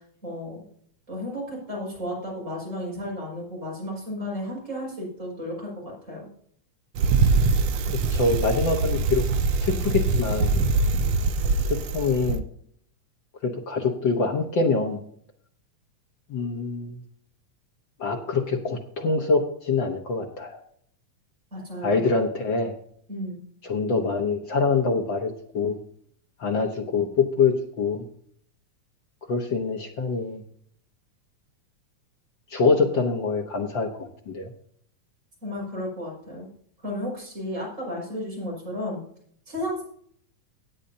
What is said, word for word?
어, 또 행복했다고 좋았다고 마지막 인사를 나누고 마지막 순간에 함께 할 수 있도록 노력할 것 같아요. 그쵸. 마지막은 비록 슬프겠지만 슬픔이 그래도 가족들과 함께면 음, 막 그렇게 고통스럽지는 않을 것 같아요. 맞아요. 아이들한테 음, 좀 더 많이 사랑한다고 말해주고 안아주고 뽀뽀해주고 그럴 수 있는 시간이 주어졌다는 거에 감사할 것 같은데요. 정말 그럴 것 같아요. 그러면 혹시 아까 말씀해주신 것처럼 세상